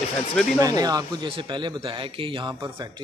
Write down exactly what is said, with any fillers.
Defence में भी ना। मैंने आपको जैसे पहले बताया कि यहाँ पर फैक्ट्री